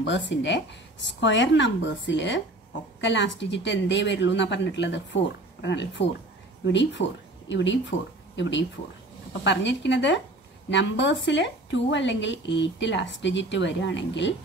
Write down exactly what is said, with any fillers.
നമ്പേഴ്സിന്റെ square നമ്പേഴ്സിൽ ഒക്കെ last digit എന്തേ വരുള്ളൂ എന്നാ പറഞ്ഞിട്ടുള്ളത്? ഫോർ. ഫോർ. ഇവിടെയും ഫോർ, ഇവിടെയും ഫോർ, ഇവിടെയും ഫോർ. അപ്പൊ പറഞ്ഞിരിക്കുന്നത് നമ്പേഴ്സിൽ ടു അല്ലെങ്കിൽ എയ്റ്റ് ലാസ്റ്റ് ഡിജിറ്റ് വരികയാണെങ്കിൽ